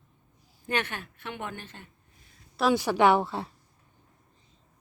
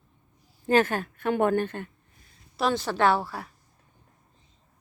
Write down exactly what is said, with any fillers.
เนี่ยค่ะข้างบนนะคะต้นสะเดาค่ะ